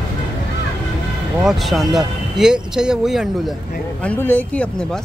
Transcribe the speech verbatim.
बहुत शानदार। ये अच्छा ये वही अंडुल है? अंडुल एक ही अपने पास?